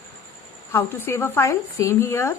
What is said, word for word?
How to save a file? Same here.